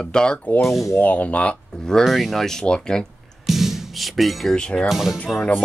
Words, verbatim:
A dark oil walnut, very nice looking speakers here. I'm going to turn them